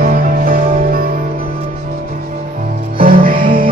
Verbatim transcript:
(no speech)